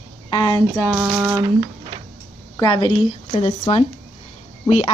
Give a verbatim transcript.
and um, gravity for this one. We